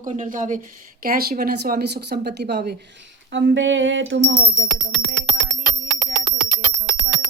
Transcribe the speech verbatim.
कोंडर जावे, कॅशी बना स्वामी सुख संपत्ती पावे. अंबे तुम हो जगदंबे काली, जय दुर्गे खप्पर